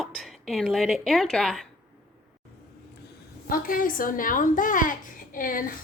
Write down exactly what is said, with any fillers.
and let it air dry. Okay, so now I'm back, and